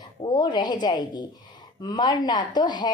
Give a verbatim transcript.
वो रह जाएगी, मरना तो है